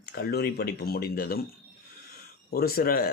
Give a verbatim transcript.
கல்லூரி படிப்பு முடிந்ததும் ஒரு சில